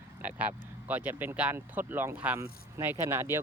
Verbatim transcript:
นะครับก็จะเป็นการทดลองทำในขณะเดียว